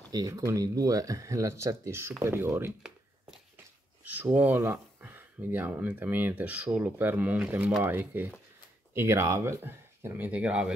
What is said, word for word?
e con i due laccetti superiori, suola vediamo nettamente solo per mountain bike e gravel, chiaramente gravel